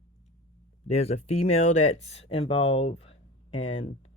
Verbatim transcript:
There's a female that's involved, and